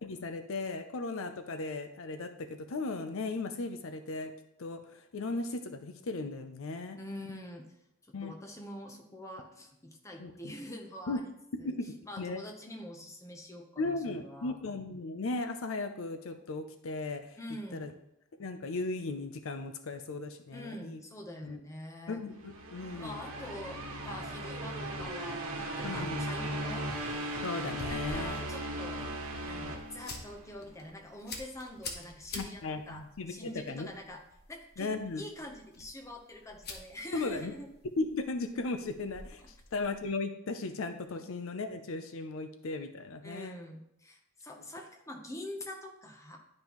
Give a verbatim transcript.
備されて、コロナとかであれだったけど、多分ね、今整備されて、きっといろんな施設ができてるんだようね。ん、ちょっとね。私もそこは行きたいっていうのはありつつ、まあ友ね。達にもおすすめしようかな、それうん、いいは。と思うね。朝早くちょっと起きてう行ったら、ん、なんか有意義に時間も使えそうだしね。いうん、い。そうだようん。うね。ん。うまあ、あん。と、まあ、気になるのは、あれか、買い物。そうだなんか、ね。ちょっと、なんだろう、ザ・東京みたいな、なんか表参道かなんか渋谷とはい。か、渋谷新宿とかとかね。なんか、なんかけうん。いい感じで一周回ってる感じだそうだね。ね。いい感じかもしれない。下町も行ったし、ちゃんと都心のね、中心も行って、みたいなうね。ん。そ、それか、まあ、銀座とか、